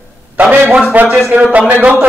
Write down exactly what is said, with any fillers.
તમે goods purchase કર્યો, તમને ગમતો